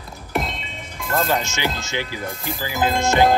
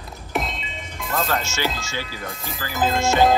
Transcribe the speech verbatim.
Love that shaky shaky though. Keep bringing me the shaky.